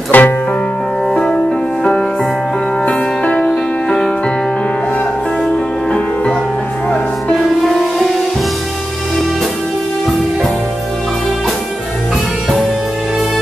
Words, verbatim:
(no speech)